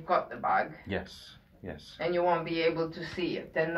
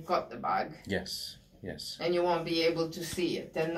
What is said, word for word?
got the bag. Yes, yes. And you won't be able to see it. And